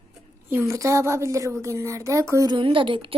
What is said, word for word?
Yumurta yapabilir bugünlerde. Kuyruğunu da döktü.